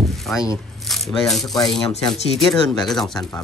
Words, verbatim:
Đó anh. Thì bây giờ em sẽ quay anh em xem chi tiết hơn về cái dòng sản phẩm